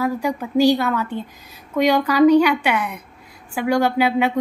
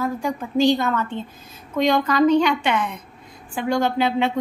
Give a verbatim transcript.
जहाँ तक पत्नी ही काम आती है, कोई और काम नहीं आता है। सब लोग अपना अपना